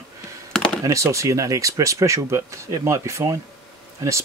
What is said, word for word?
and it's obviously an AliExpress special, but it might be fine. And it's